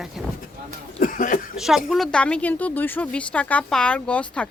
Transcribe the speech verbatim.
দেখেন সবগুলোর দামই কিন্তু দুইশো বিশ টাকা পার গজ থাকে।